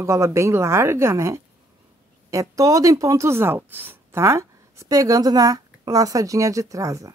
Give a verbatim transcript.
Gola bem larga, né? É todo em pontos altos, tá? Pegando na laçadinha de trás, ó.